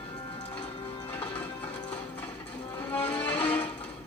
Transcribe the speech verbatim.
(no speech)